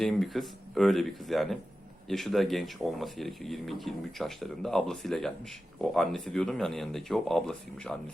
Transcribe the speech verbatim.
Bir kız, öyle bir kız yani. Yaşı da genç olması gerekiyor. yirmi iki yirmi üç yaşlarında. Ablasıyla gelmiş. O annesi diyordum ya yanındaki, o ablasıymış, annesi.